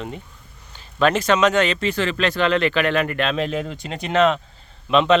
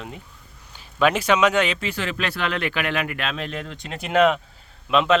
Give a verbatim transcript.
ఉంది. బండికి సంబంధించిన ఏ పీసు రిప్లేస్ కాలేదు, ఎక్కడ ఎలాంటి డ్యామేజ్ లేదు. చిన్న చిన్న బంపర్